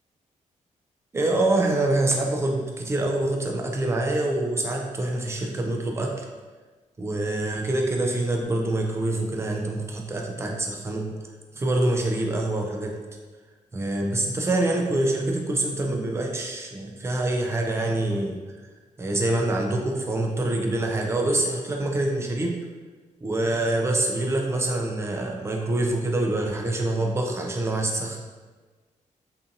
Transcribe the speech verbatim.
إيه، اه احنا يعني ساعات باخد كتير قوي، باخد اكل معايا، وساعات واحنا في الشركه بنطلب اكل. وكده كده في هناك برضه مايكرويف وكده، يعني انت ممكن تحط اكل بتاعك تسخنه. في برضه مشاريب قهوه وحاجات. آه، بس انت فاهم يعني كل- شركات الكول سنتر ما بيبقاش فيها اي حاجه يعني. آه، زي ما انت عندكم، فهو مضطر يجيب لنا حاجه، هو بس يحط لك مكنه مشاريب وبس، بيجيب لك مثلا آه، مايكرويف وكده، ويبقى حاجه شبه مطبخ علشان لو عايز تسخن.